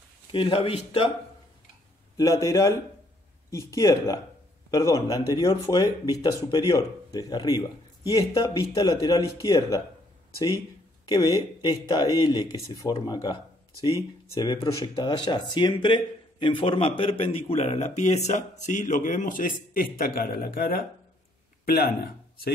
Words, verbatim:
que es la vista lateral izquierda. Perdón, la anterior fue vista superior, desde arriba. Y esta vista lateral izquierda, ¿sí? Que ve esta L que se forma acá, ¿sí? Se ve proyectada allá, siempre en forma perpendicular a la pieza, ¿sí? Lo que vemos es esta cara, la cara plana, ¿sí?